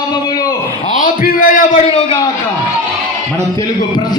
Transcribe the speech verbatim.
ఆపివేయబడును గాక. మన తెలుగు ప్రజ